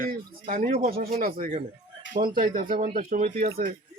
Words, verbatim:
স্থানীয় প্রশাসন আছে, এখানে পঞ্চায়েত আছে, পঞ্চায়েত সমিতি আছে,